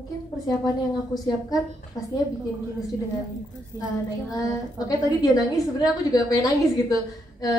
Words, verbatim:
Mungkin persiapan yang aku siapkan pastinya bikin chemistry dengan uh, Naila. Makanya tadi dia nangis, sebenarnya aku juga pengen nangis gitu. Uh,